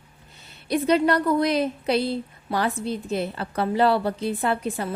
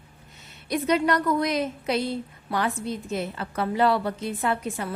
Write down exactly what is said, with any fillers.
इस घटना को हुए कई मास बीत गए। अब कमला और वकील साहब के संबंध